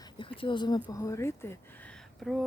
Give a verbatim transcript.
Я хотіла з вами поговорити про